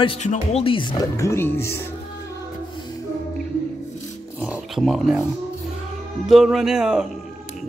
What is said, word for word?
To know all these goodies. Oh, come on now. Don't run out.